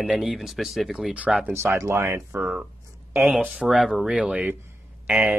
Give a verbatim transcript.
and then even specifically trapped inside Lion for almost forever, really. And